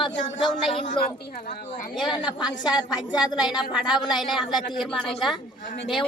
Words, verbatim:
తిరుగుతూ ఉన్నాయి ఇంట్లో ఏమన్నా పంచాయతీలైనా పడావులైనా అందులో తీర్మానంగా మేము